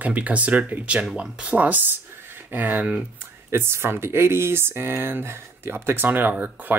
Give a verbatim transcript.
can be considered a Gen one Plus, and it's from the eighties, and the optics on it are quite